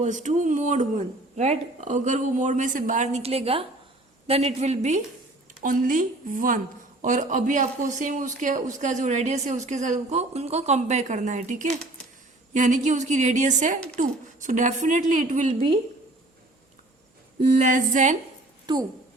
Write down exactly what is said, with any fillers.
goes to mode one, right? अगर वो mode में से बाहर निकलेगा then it will be only one. और अभी आपको सेम उसके उसका जो रेडियस है उसके साथ उनको उनको कंपेयर करना है, ठीक है, यानी कि उसकी रेडियस है to, so definitely it will be less than to.